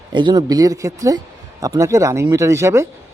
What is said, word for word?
এই জন্য বিলের ক্ষেত্রে আপনাকে রানিং মিটার হিসাবে